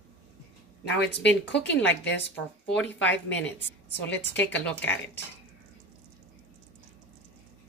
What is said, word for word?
Now it's been cooking like this for forty-five minutes. So let's take a look at it.